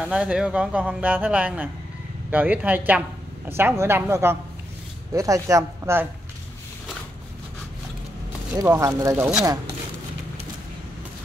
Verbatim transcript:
Đây thì con con Honda Thái Lan nè, R X hai trăm, sáu rưỡi năm thôi con, R X hai trăm ở đây. Cái bộ hành đầy đủ nha.